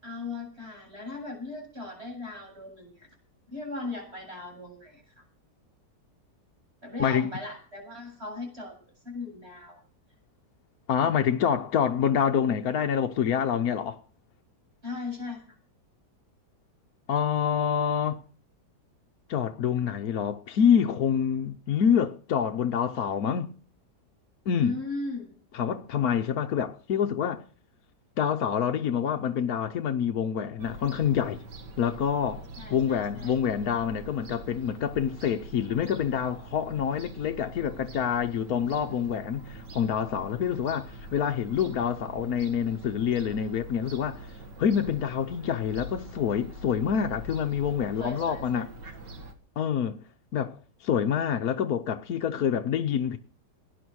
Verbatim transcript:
อวกาศแล้วถ้าแบบเลือกจอดได้ดาวดวงหนึ่งอ่ะพี่วันอยากไปดาวดวงไหนคะแบบไม่อยากไปละแต่ว่าเขาให้จอดสักหนึ่งดาวอ๋อหมายถึงจอดจอดบนดาวดวงไหนก็ได้ในระบบสุริยะเราเงี้ยเหรอใช่ใช่ค่ะเออจอดดวงไหนเหรอพี่คงเลือกจอดบนดาวเสาร์มั้งอืม อืมถามว่าทำไมใช่ป่ะคือแบบพี่ก็รู้สึกว่าดาวเสาร์เราได้ยินมาว่ามันเป็นดาวที่มันมีวงแหวนนะค่อนข้างใหญ่แล้วก็ใช่วงแหวใช่นวงแหวนดาวมันเนี่ยก็เหมือนกับเป็นเหมือนกับเป็นเศษหินหรือไม่ก็เป็นดาวเคราะห์น้อยเล็กๆอ่ะที่แบบกระจายอยู่ตรงรอบวงแหวนของดาวเสาร์แล้วพี่รู้สึกว่าเวลาเห็นรูปดาวเสาร์ในในหนังสือเรียนหรือในเว็บเนี่ยรู้สึกว่าเฮ้ยมันเป็นดาวที่ใหญ่แล้วก็สวยสวยมากอ่ะคือมันมีวงแหวนล้อมรอสวยสวยบมันอ่ะ เออแบบสวยมากแล้วก็บอกกับพี่ก็เคยแบบได้ยิน